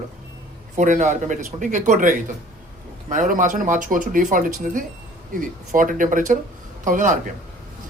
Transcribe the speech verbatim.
Four hundred RPM పెట్టేసుకుంటే ఇంకా ఎక్కువ డ్రై అవుతుంది. మాన్యువల్గా మార్చండి మార్చుకోవచ్చు. డిఫాల్ట్ ఇచ్చినది ఇది ఫార్టీ టెంపరేచర్ థౌసండ్ ఆర్పిఎం.